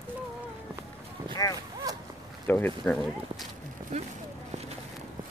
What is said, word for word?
Don't hit the ground with it.